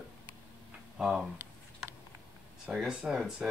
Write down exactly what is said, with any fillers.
Um, so I guess I would say